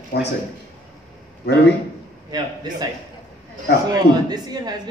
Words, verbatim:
One side. Where are we? Yeah, this side. Ah, so uh, this year has been